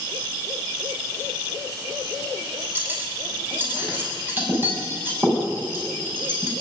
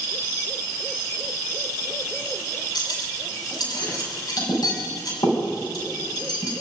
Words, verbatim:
(no speech)